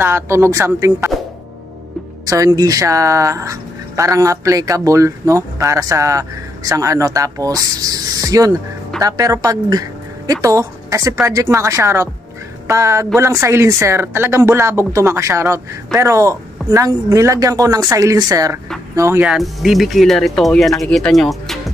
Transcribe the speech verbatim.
uh, tunog something pa. So hindi siya parang applicable, no, para sa isang ano. Tapos yun. Ta pero pag ito as a project mga ka-shoutout, pag walang silencer, talagang bulabog to mga ka-shoutout. Pero nang nilagyan ko ng silencer, no, yan, D B killer ito, yan nakikita nyo.